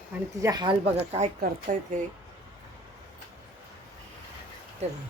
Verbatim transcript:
आणि तिचे हाल बघा काय करतायत हे.